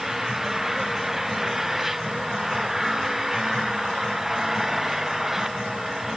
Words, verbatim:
(no speech)